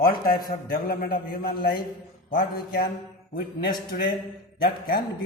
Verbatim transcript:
all types of development of human life, what we can witness today, that can be